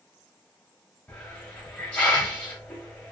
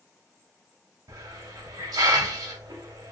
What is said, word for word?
(no speech)